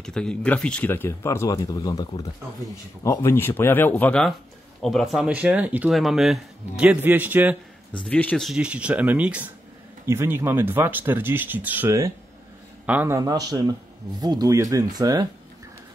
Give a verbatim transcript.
Takie, takie graficzki takie, bardzo ładnie to wygląda, kurde. O, wynik się pojawiał. O, wynik się pojawiał, uwaga, obracamy się i tutaj mamy G dwieście z dwieście trzydzieści trzy M M X i wynik mamy dwa czterdzieści trzy, a na naszym Voodoo jedynce